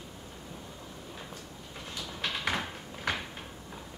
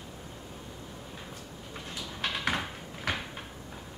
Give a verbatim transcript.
(no speech)